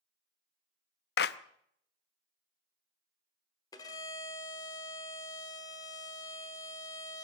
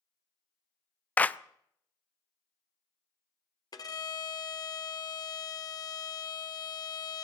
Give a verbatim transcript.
(no speech)